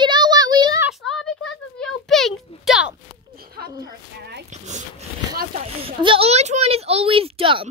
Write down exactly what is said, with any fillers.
You know what? We lost all because of you being dumb. Pop-Tarts, I like. Pop-Tarts. The orange one is always dumb.